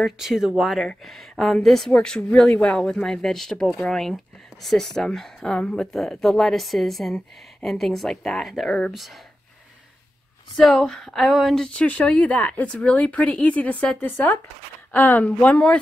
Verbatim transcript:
to the water. Um, this works really well with my vegetable growing system, um, with the, the lettuces and, and things like that, the herbs. So I wanted to show you that. It's really pretty easy to set this up. Um, one more